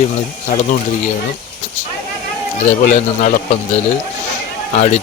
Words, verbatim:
നടന്നുകൊണ്ടിരിക്കുകയാണ്. അതേപോലെ തന്നെ നടപ്പന്തൽ, ആടി